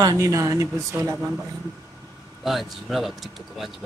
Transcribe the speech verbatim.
Nani nani busola bamba. Banji mlaba ku TikTok banji.